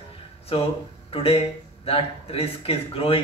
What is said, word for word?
So today that risk is growing.